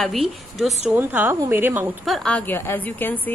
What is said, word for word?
अभी जो स्टोन था वो मेरे माउथ पर आ गया, एज यू कैन सी।